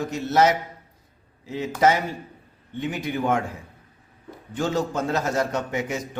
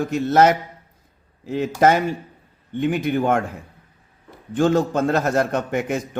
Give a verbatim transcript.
कि लाइफ ये time limit reward है। जो लोग पंद्रह हज़ार का पैकेज